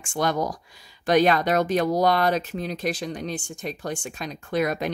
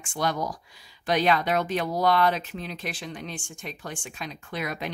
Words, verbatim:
next level. But yeah, there'll be a lot of communication that needs to take place to kind of clear up any